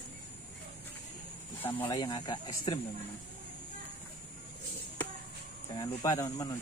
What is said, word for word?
Kita mulai yang agak ekstrim teman-teman. Jangan lupa teman-teman